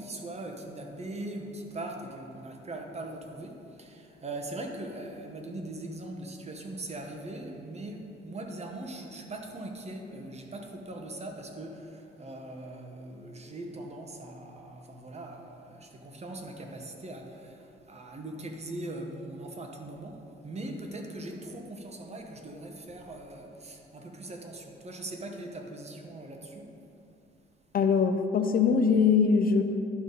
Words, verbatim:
qui soit kidnappé ou qui parte et qu'on n'arrive plus à pas le retrouver. Euh, c'est vrai qu'elle m'a donné des exemples de situations où c'est arrivé, mais moi bizarrement je ne suis pas trop inquiet, euh, j'ai pas trop peur de ça parce que euh, j'ai tendance à, enfin voilà, je fais confiance en la capacité à, à localiser euh, mon enfant à tout moment, mais peut-être que j'ai trop confiance en moi et que je devrais faire euh, un peu plus attention. Toi, je ne sais pas quelle est ta position euh, là-dessus. Alors forcément, j'ai, je